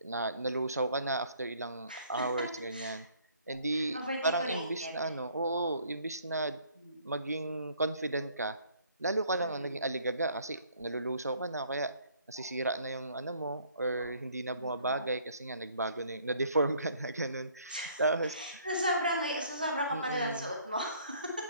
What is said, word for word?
na nalusaw ka na after ilang hours, ganyan. Eh, di parang imbis na Overdecorated. ano oo, imbis na Hmm. maging confident ka, lalo ka lang naging Mm. aligaga kasi nalulusaw ka na o kaya nasisira na yung ano mo or hindi na bumabagay kasi nga nagbago na yung na-deform ka na, gano'n. Tapos Sa sobrang ay sa sobrang kapal ng mm. suot mo.